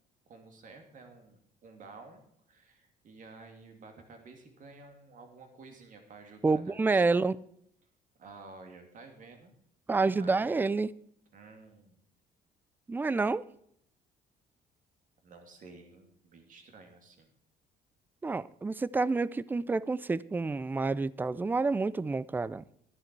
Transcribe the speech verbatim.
como certo, né? Um, um down. E aí bate a cabeça e ganha um- alguma coisinha pra ajudar, né? Cogumelo, Ah, olha, tá vendo? pra ajudar Aí, ele. hum, Não é não? não sei, hein? Bem estranho assim. Não, você tá meio que com preconceito com o Mario e tal. O Mario é muito bom, cara.